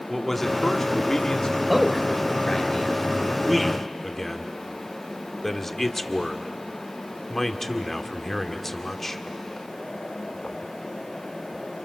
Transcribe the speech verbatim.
What was it first? Obedience to oak. Right. We again. That is its word. Mine too now from hearing it so much.